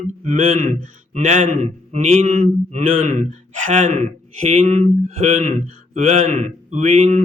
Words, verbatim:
mün, nen, nin, nün, hen, hin, hün, ven, vin,